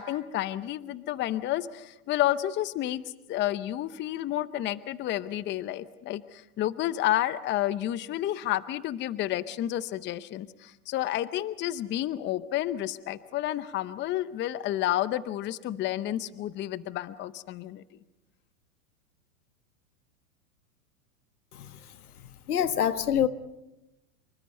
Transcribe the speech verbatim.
interacting kindly with the vendors will also just makes uh, you feel more connected to everyday life. Like locals are uh, usually happy to give directions or suggestions. So I think just being open, respectful, and humble will allow the tourists to blend in smoothly with the Bangkok's community. Yes, absolutely.